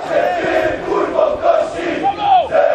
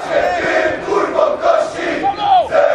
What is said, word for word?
(no speech)